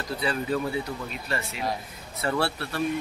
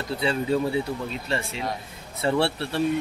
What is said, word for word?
तुझ्या व्हिडिओमध्ये तू बघितलं असेल, सर्वात प्रथम